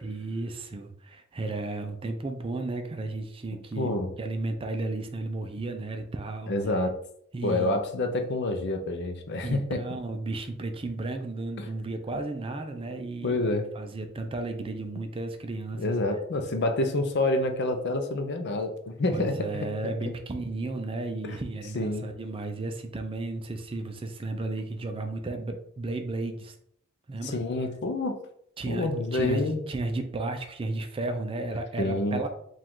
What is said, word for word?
Isso. Era um tempo bom, né, cara? A gente tinha que, que Pô, alimentar ele ali, senão ele morria, né, e tal. exato. Pô, era o E ápice da tecnologia pra gente, né? então, o bichinho pretinho e branco, não, não via quase nada, né? Pois E é. fazia tanta alegria de muitas crianças, né? Exato. Não, se batesse um sol ali naquela tela, você não via nada. Pois é, bem pequenininho, né? E, e era engraçado Sim, demais. E assim também, não sei se você se lembra ali que a gente jogava muito é Blade Blades, lembra? sim, pô, Tinha, pô, isso tinha, as de- daí. tinha as de plástico, tinha as de ferro, né? Era, era, Sim. ela,